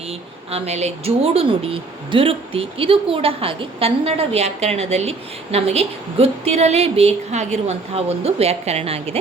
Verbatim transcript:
ಆಮೇಲೆ ಜೋಡು ನುಡಿ, ದುರುಕ್ತಿ, ಇದು ಕೂಡ ಹಾಗೆ ಕನ್ನಡ ವ್ಯಾಕರಣದಲ್ಲಿ ನಮಗೆ ಗೊತ್ತಿರಲೇಬೇಕಾಗಿರುವಂತಹ ಒಂದು ವ್ಯಾಕರಣ ಆಗಿದೆ.